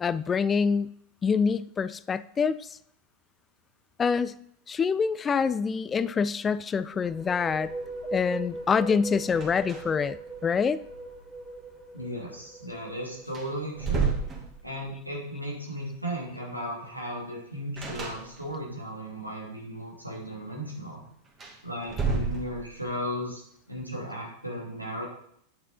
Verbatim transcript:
uh, bringing unique perspectives. Uh, Streaming has the infrastructure for that, and audiences are ready for it, right? Yes, that is totally true. And it makes me think about how the future of storytelling might be multidimensional, like linear shows, interactive narratives